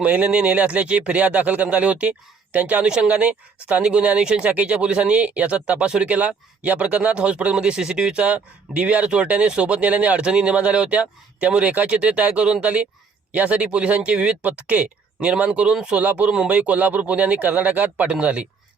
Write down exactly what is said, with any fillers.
महिलेने नेले असल्याची फिर्याद दाखल करण्यात आली होती। त्यांच्या अनुषंगाने स्थानिक गुन्हे अन्वेषण शाखेच्या पोलिसांनी याचा तपास सुरू केला। या प्रकरणात हॉस्पिटलमध्ये सीसीटीव्हीचा डीव्हीआर चोरट्याने सोबत नेल्याने अडचणी निर्माण झाल्या होत्या, त्यामुळे रेखाचित्रे तयार करण्यात आली। यासाठी पोलिसांची विविध पथके निर्माण करून सोलापूर, मुंबई, कोल्हापूर, पुणे आणि कर्नाटकात पाठवण्यात आली।